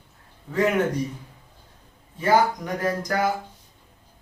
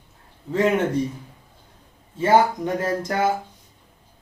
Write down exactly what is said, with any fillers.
वेळ नदी या नद्यांच्या